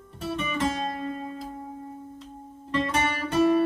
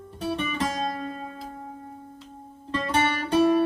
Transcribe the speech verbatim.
(no speech)